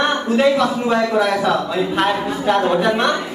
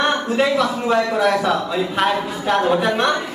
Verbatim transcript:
कुदै बस्नु भएको रहेछ अनि फाइभ स्टार होटलमा